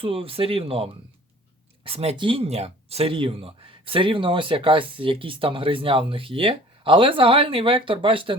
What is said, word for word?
все рівно смятіння, все рівно, все рівно ось якась, якийсь там гризня в них є, але загальний вектор, бачите,